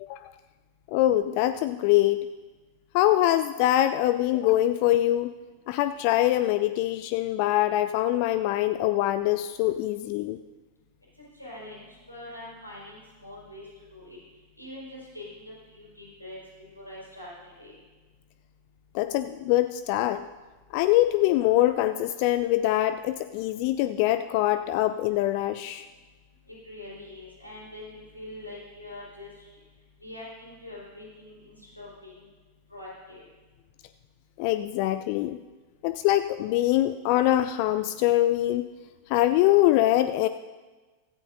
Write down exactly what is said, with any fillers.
Oh, that's a great. How has that uh, been going for you? I have tried a meditation, but I found my mind uh, wanders so easily. It's a challenge, but I'm finding small ways to do it, even just taking a few deep breaths before I start my day. That's a good start. I need to be more consistent with that. It's easy to get caught up in the rush. It really is, and then you feel like you are just re- reacting to everything instead of being proactive. Exactly. It's like being on a hamster wheel. Have you read